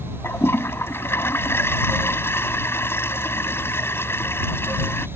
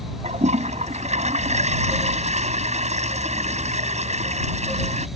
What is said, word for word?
(no speech)